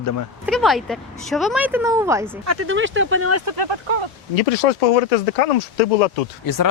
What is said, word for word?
Тривайте, що ви маєте на увазі? А ти думаєш, ти опинилась тут випадково? Мені прийшлось поговорити з деканом, щоб ти була тут. І